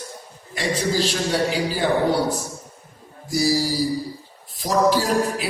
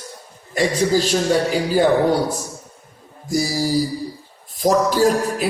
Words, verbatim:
exhibition that India holds, the fortieth